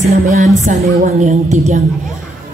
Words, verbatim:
Sinamayan sana wang yang tityang